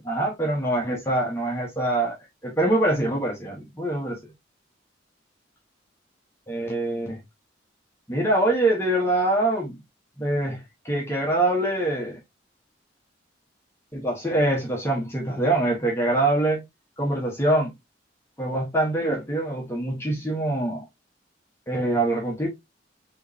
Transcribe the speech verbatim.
Ajá, pero no es esa, no es esa. Pero es muy parecida, muy parecida. Muy, muy parecida. Eh, Mira, oye, de verdad, eh, qué, qué agradable situación, eh, situación, situación, este, qué agradable conversación. Fue bastante divertido, me gustó muchísimo eh, hablar contigo.